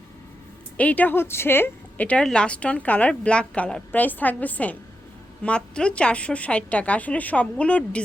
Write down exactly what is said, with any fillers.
এইটা হচ্ছে এটার last on colour black colour, price থাকবে সেম মাত্র চারশো ষাট টাকা। আসলে সবগুলো